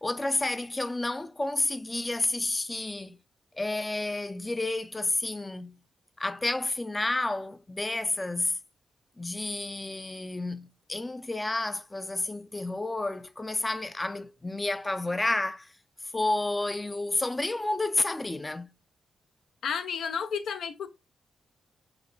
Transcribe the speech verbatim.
Outra série que eu não consegui assistir é, direito, assim, até o final dessas de, entre aspas, assim, terror, de começar a me, a me, me apavorar, foi o Sombrio Mundo de Sabrina. Ah, amiga, eu não vi também por